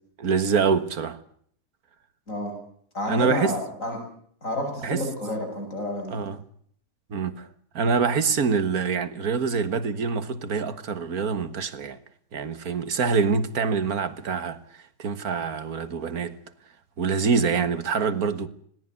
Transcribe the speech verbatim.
لذيذة قوي بصراحة. اه انا انا بحس انا أنا رحت استاد بحس القاهره كنت اه اه مم. انا بحس ان ال... يعني الرياضة زي البدء دي المفروض تبقى هي اكتر رياضة منتشرة يعني. يعني فاهم سهل ان انت تعمل الملعب بتاعها، تنفع ولاد وبنات، ولذيذة يعني بتحرك برضو